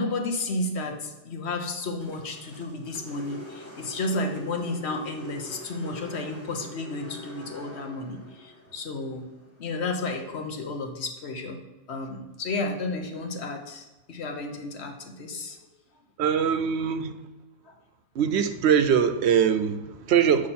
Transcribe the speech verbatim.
Nobody sees that you have so much to do with this money. It's just like the money is now endless. It's too much. What are you possibly going to do with all that money? So, you know, that's why it comes with all of this pressure. Um, so yeah, I don't know if you want to add, if you have anything to add to this. Um, with this pressure, um, pressure